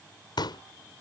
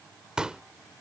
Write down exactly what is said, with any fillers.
(no speech)